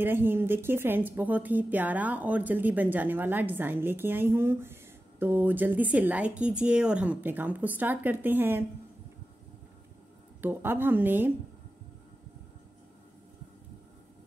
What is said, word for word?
रहीम। देखिए फ्रेंड्स, बहुत ही प्यारा और जल्दी बन जाने वाला डिज़ाइन लेके आई हूँ, तो जल्दी से लाइक कीजिए और हम अपने काम को स्टार्ट करते हैं। तो अब हमने